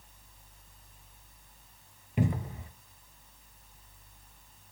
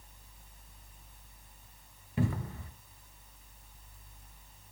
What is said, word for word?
(no speech)